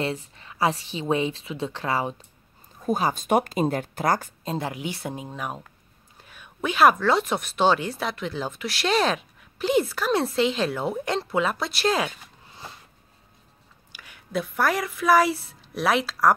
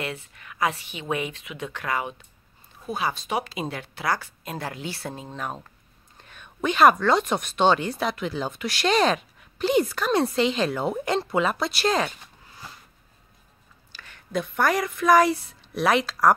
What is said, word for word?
says as he waves to the crowd, who have stopped in their tracks and are listening now. We have lots of stories that we'd love to share. Please come and say hello and pull up a chair. The fireflies light up